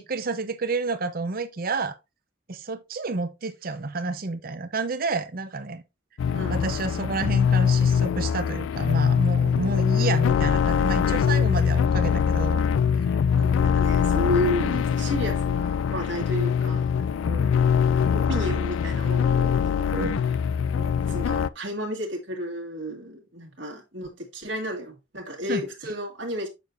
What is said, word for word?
びっくりさせてくれるのかと思いきや、え、そっちに持ってっちゃうの、話みたいな感じで、なんかね、うん。私はそこら辺から失速したというか、まあ、もうもういいやみたいな感じ。まあ、一応最後までは追っかけたけど。なんかね、そういうシリアスな話題というか、オピニオンみたいなものを、その垣間見せてくるなんかのって嫌いなのよ。なんか、えー普通のアニメ